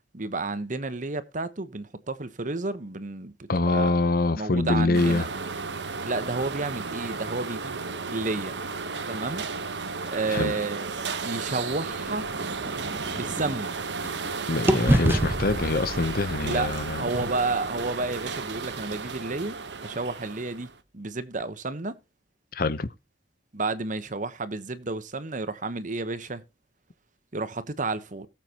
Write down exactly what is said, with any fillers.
بيبقى عندنا اللية بتاعته بنحطها في الفريزر بن... بتبقى اه فول موجودة عندنا. باللية. لا، ده هو بيعمل ايه، ده هو بيجيب اللية، تمام، حلو. آه يشوحها في السمنة. ما هي هي مش محتاجة، هي أصلا دهن هي. لا، هو بقى هو بقى يا باشا بيقول لك انا بجيب اللية، اشوح اللية دي بزبدة او سمنة. حلو. بعد ما يشوحها بالزبدة والسمنة يروح عامل ايه يا باشا، يروح حاططها على الفول.